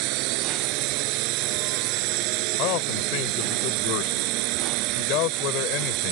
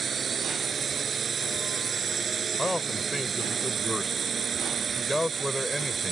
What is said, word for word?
I often think of a good verse. He doubts whether anything